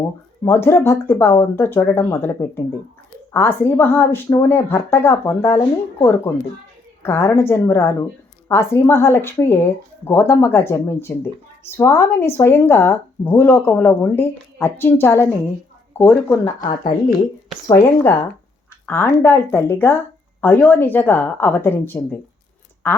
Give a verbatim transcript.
మధుర భక్తిభావంతో చూడడం మొదలుపెట్టింది. ఆ శ్రీ మహావిష్ణువునే భర్తగా పొందాలని కోరుకుంది. కారణజన్మురాలు ఆ శ్రీ మహాలక్ష్మియే గోదమ్మగా జన్మించింది. స్వామిని స్వయంగా భూలోకంలో ఉండి అర్చించాలని కోరుకున్న ఆ తల్లి స్వయంగా ఆండాళ్ తల్లిగా అయోనిజగా అవతరించింది.